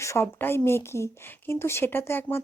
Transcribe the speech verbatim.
সবটাই মেকি, কিন্তু সেটা তো একমাত্র